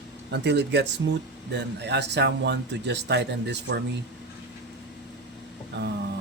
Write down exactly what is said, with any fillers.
until it gets smooth. Then I ask someone to just tighten this for me. Uh,